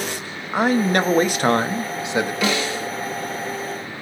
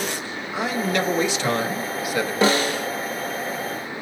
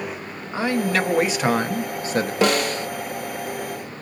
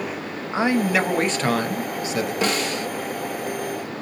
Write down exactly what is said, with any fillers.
I never waste time, said the cook.